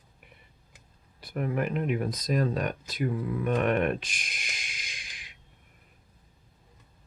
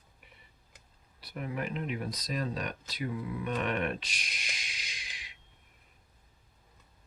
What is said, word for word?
So I might not even sand that too much.